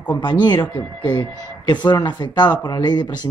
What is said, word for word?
compañeros que, que, que fueron afectados por la ley de presentismo